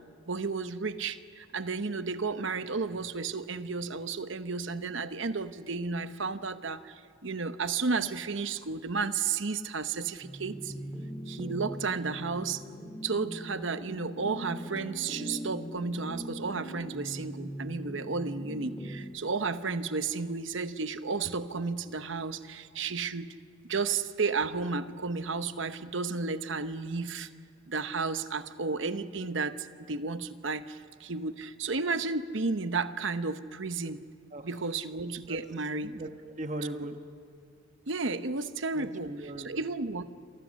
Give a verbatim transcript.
but he was rich. And then, you know, they got married. All of us were so envious. I was so envious. And then at the end of the day, you know, I found out that, you know, as soon as we finished school, the man seized her certificates. He locked her in the house, told her that, you know, all her friends should stop coming to our house because all her friends were single. I mean, we were all in uni. So all her friends were single. He said they should all stop coming to the house. She should just stay at home and become a housewife. He doesn't let her leave the house at all. Anything that they want to buy, he would. So imagine being in that kind of prison Ah, because you want to get that's married. that's really horrible. Yeah, it was That's terrible. really So horrible. even one